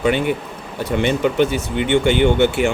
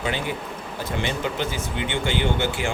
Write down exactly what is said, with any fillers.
पढ़ेंगे। अच्छा, main purpose इस वीडियो का ये होगा कि